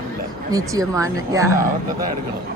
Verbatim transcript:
நிச்சயமான யா